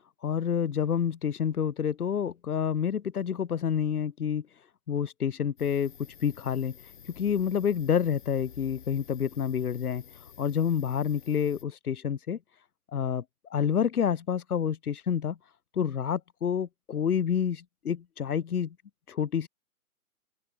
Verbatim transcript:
और जब हम स्टेशन पे उतरे तो क मेरे पिताजी को पसंद नहीं है कि वो स्टेशन पे कुछ भी खा लें, क्योंकि मतलब एक डर रहता है कि कहीं तबीयत ना बिगड़ जाए। और जब हम बाहर निकले उस स्टेशन से, अ, अलवर के आस-पास का वो स्टेशन था, तो रात को कोई भी एक चाय की छोटी-सी